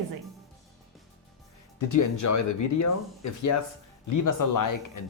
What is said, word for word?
Did you enjoy the video? If yes, leave us a like and